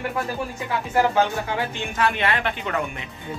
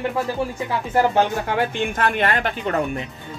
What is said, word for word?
मेरे पास देखो नीचे काफी सारा बल्ब रखा हुआ है, तीन थान यहाँ है बाकी गोडाउन में।